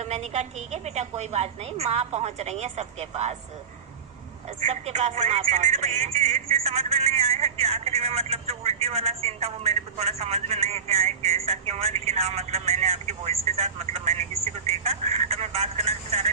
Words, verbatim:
तो मैंने कहा ठीक है बेटा कोई बात नहीं, माँ पहुँच रही है सबके पास, सबके पास माँ पहुँच रही है। एक चीज समझ में नहीं आया है कि आखिरी में मतलब जो उल्टी वाला सीन था वो मेरे को थोड़ा समझ में नहीं आया कि ऐसा क्यों है, लेकिन हाँ मतलब मैंने आपकी वॉइस के साथ मतलब मैंने किसी को देखा तो मैं बात करना चाह रही